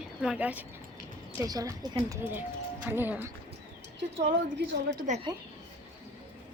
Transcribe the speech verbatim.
আমার গাছ তো চলো এখান থেকে দেখ ভালো হবে। চলো ওদিকে চলো একটু দেখাই।